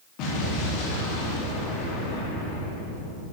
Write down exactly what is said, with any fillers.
(no speech)